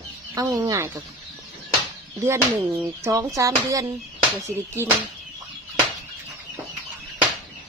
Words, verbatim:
เอาง่ายๆกับเดือนหนึ่งสองสามเดือนก็สิได้กิน